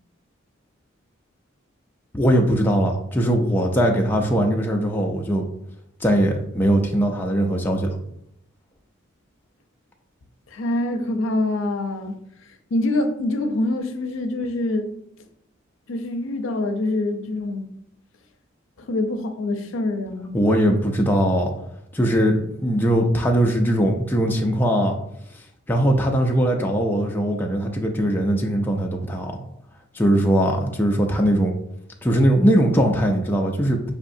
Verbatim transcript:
我也不知道了。就是我在给他说完这个事儿之后，我就再也没有听到他的任何消息了。太可怕了！你这个你这个朋友是不是就是就是遇到了就是这种特别不好的事儿啊？我也不知道，就是你就他就是这种这种情况啊。然后他当时过来找到我的时候，我感觉他这个这个人的精神状态都不太好。就是说啊，就是说他那种就是那种那种状态，你知道吧？就是